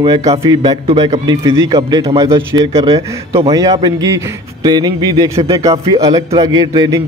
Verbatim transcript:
हुए काफ़ी back to back अपनी फिजिक अपडेट हमारे साथ शेयर कर रहे हैं। तो वहीं आप इनकी ट्रेनिंग भी देख सकते हैं, काफ़ी अलग तरह की ट्रेनिंग